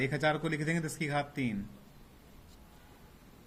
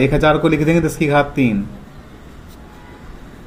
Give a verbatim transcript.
एक हजार को लिख देंगे दस की घात तीन,